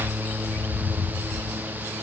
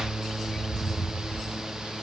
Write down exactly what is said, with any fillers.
(no speech)